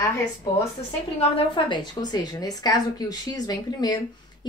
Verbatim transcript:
a resposta sempre em ordem alfabética, ou seja, nesse caso aqui o X vem primeiro